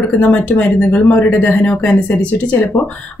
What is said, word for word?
കൊടുക്കുന്ന മറ്റു മരുന്നുകളും അവരുടെ ദഹനമൊക്കെ അനുസരിച്ചിട്ട് ചിലപ്പോൾ